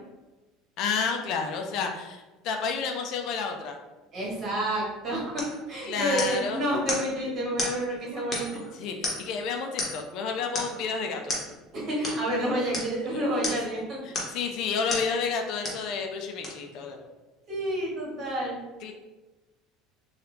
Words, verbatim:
Ah, claro, o sea, tapáis una emoción con la otra. Exacto. Claro. No, estoy muy triste, me voy a ver una que está bonita. Sí, y que veamos TikTok, mejor veamos videos de gato. A ver, los bailarines, los bailarines. Sí, sí, o los videos de gato, eso de Bruce y todo. Sí, total.